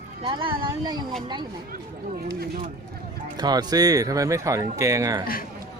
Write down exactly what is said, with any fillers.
แล้วแล้วแล้วเรายังงมได้อยู่ไหมถอดสิทำไมไม่ถอดกางเกงอ่ะ